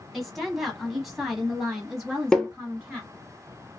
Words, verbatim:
They stand out on each side in the line as well as their common cat.